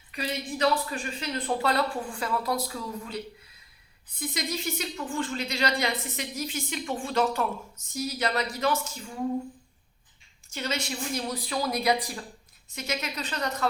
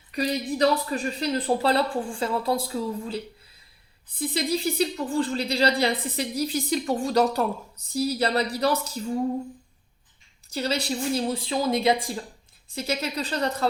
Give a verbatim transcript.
que les guidances que je fais ne sont pas là pour vous faire entendre ce que vous voulez. Si c'est difficile pour vous, je vous l'ai déjà dit, hein, si c'est difficile pour vous d'entendre, s'il y a ma guidance qui vous qui réveille chez vous une émotion négative, c'est qu'il y a quelque chose à travailler.